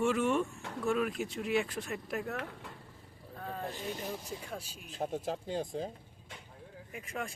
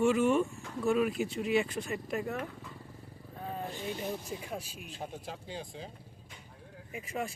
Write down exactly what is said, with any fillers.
গরু গরুর খিচুড়ি একশো ষাট টাকা আর এইটা হচ্ছে খাসি সাথে চাটনি আছে একশো আশি